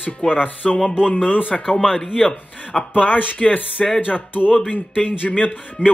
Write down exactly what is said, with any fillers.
Esse coração, a bonança, a calmaria, a paz que excede a todo entendimento. Meu